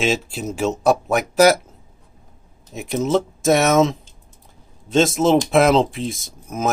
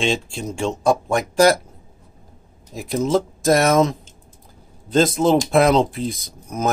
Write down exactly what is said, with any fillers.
It can go up like that. It can look down. This little panel piece might